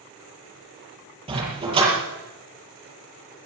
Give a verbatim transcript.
(no speech)